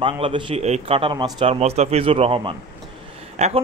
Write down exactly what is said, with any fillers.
বাংলাদেশি এই cutter master Mostafizur Rahman. এখন